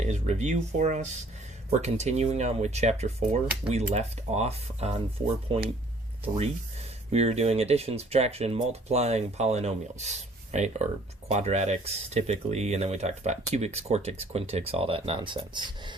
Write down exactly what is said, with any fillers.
is review for us. We're continuing on with chapter four. We left off on four point three. We were doing addition, subtraction, multiplying polynomials, right? Or quadratics typically, and then we talked about cubics, quartics, quintics, all that nonsense.